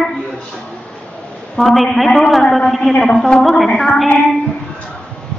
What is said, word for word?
我哋睇到兩個字嘅讀數都係三 N。